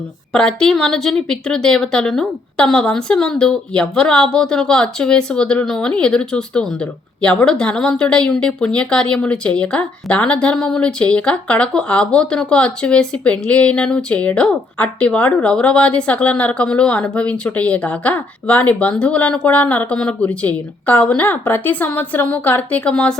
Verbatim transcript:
ప్రతి మనుజుని పితృదేవతలను తమ వంశమందు ఎవ్వరు ఆబోతులకు అచ్చువేసి వదులును అని ఎదురు చూస్తూ ఉందరు. ఎవడు ధనవంతుడై ఉండి పుణ్యకార్యములు చేయక దాన ధర్మములు చేయక కడకు ఆబోతునకు అచ్చువేసి పెండ్లి అయినను చేయడో అట్టివాడు రౌరవాది సకల నరకములు అనుభవించుటయేగాక వాని బంధువులను కూడా నరకమునకు గురి చేయును. కావున ప్రతి సంవత్సరము కార్తీక మాస